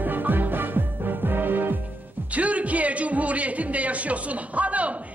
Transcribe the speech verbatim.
Türkiye Cumhuriyeti'nde yaşıyorsun hanım.